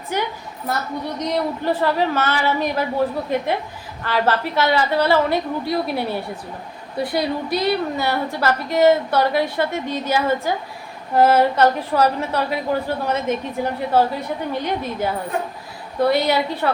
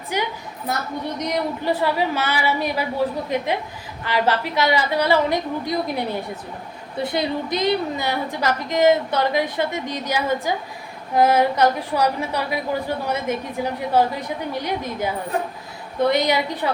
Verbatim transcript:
মা পুজো দিয়ে উঠলো সবে, মা আর আমি এবার বসবো খেতে। আর বাপি কাল রাতেবেলা অনেক রুটিও কিনে নিয়ে এসেছিলো, তো সেই রুটি হচ্ছে বাপিকে তরকারির সাথে দিয়ে দেওয়া হয়েছে। কালকে সয়াবিনের তরকারি করেছিল, তোমাদের দেখিয়েছিলাম, সেই তরকারির সাথে মিলিয়ে দিয়ে দেওয়া হয়েছে। তো এই আর কি।